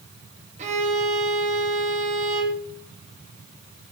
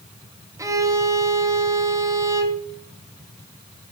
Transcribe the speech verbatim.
(no speech)